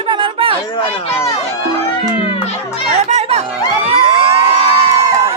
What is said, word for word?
Meron pa, meron pa.